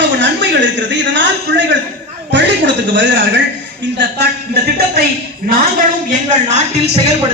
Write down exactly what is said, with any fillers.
நன்மைகள் இருக்கிறது. இதனால் பிள்ளைகள் பள்ளிக்கூடத்துக்கு வருகிறார்கள். இந்த திட்டத்தை நாங்களும் எங்கள் நாட்டில் செயல்படுத்த